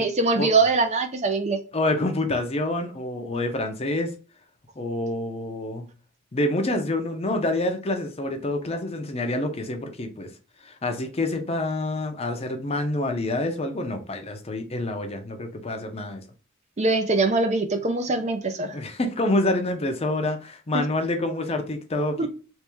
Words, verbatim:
Se me olvidó o, de la nada que sabía inglés. O de computación, o, o de francés, o de muchas. Yo no, no daría clases, sobre todo clases, enseñaría lo que sé, porque pues, así que sepa hacer manualidades o algo, no, paila, estoy en la olla, no creo que pueda hacer nada de eso. Le enseñamos a los viejitos cómo usar una impresora. Cómo usar una impresora, manual de cómo usar TikTok.